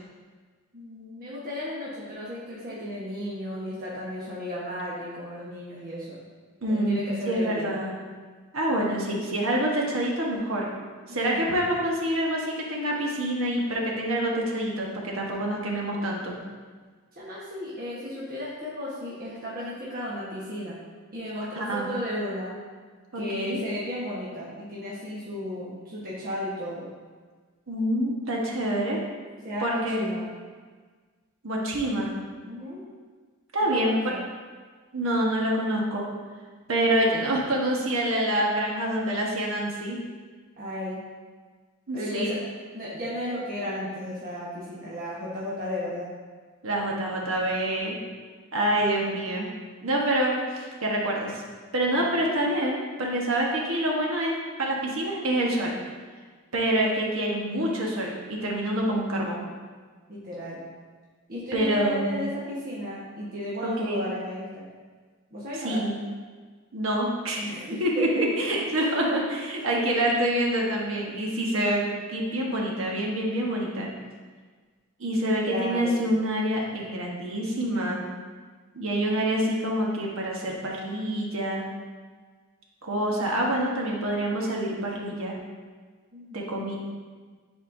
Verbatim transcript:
Mm, Me gustaría la noche, pero sé que usted tiene niños y está también su amiga Maggie con los niños y eso. Entonces tiene que Mm, ser sí, es de día. verdad. Ah, bueno, sí, si es algo techadito, mejor. ¿Será que podemos conseguir algo así que tenga piscina y pero que tenga algo techadito para que tampoco nos quememos tanto? Chama, sí, eh, si supieras que Rosy está planificando una piscina y me mostró foto Ah, de una ok. que se ve bien bonita y tiene así su, su techado y todo. Mm, está chévere. Se llama Porque Mochima. Mochima, Ujú. está ¿La bien. por- conoce? No, no la conozco. Pero yo no conocía la, la granja donde la hacía Nancy. Ay, pero ya, esa- Sí, no, ya no es lo que era antes esa piscina, la J J D, ¿verdad? la J J B. Ay, Dios mío. No, pero, ¿qué recuerdos? Pero no, pero está bien, porque sabes que aquí lo bueno es, para las piscinas es el sol. Pero es que aquí hay mucho sol y terminando como un carbón. Literal. Y estoy viendo Pero, imágenes de esa piscina y tiene buenos ok, toboganes a esta. ¿Vos sabés nadar? sí, no. No, aquí la estoy viendo también. Y sí, se ve bien, bien bonita, bien, bien, bien bonita. Y se ve que tiene así Claro. un área eh, grandísima. Y hay un área así como que para hacer parrilla, cosas. Ah, bueno, también podríamos servir parrilla de comida.